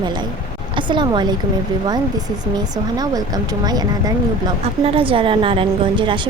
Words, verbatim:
মেলাই। আসসালামু আলাইকুম everyone, this is me Sohana. Welcome to my another new blog. আপনারা যারা নারায়ণগঞ্জের আশেপাশে